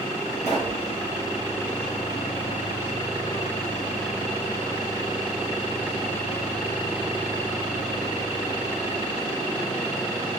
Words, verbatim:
(no speech)